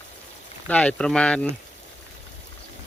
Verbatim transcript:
ได้ประมาณ